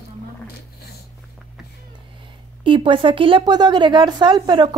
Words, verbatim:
Y pues aquí le puedo agregar sal, pero